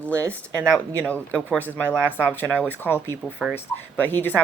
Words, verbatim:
list, and that, you know, of course, is my last option. I always call people first, but he just happened